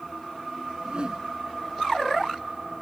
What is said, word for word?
(no speech)